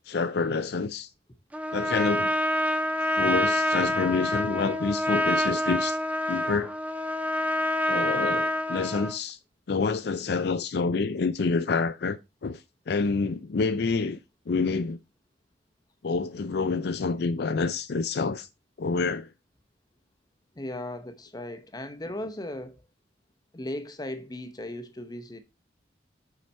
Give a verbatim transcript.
sharper lessons. That kind of force transformation, while peaceful paces teach deeper uh, lessons, the ones that settle slowly into your character. And maybe we need both to grow into something balanced and self aware. Yeah, that's right. And there was a lakeside beach I used to visit.